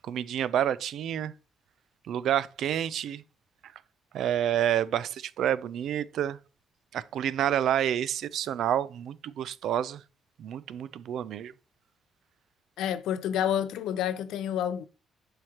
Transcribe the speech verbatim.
comidinha baratinha, lugar quente, é, bastante praia bonita. A culinária lá é excepcional, muito gostosa, muito, muito boa mesmo. É, Portugal é outro lugar que eu tenho algo.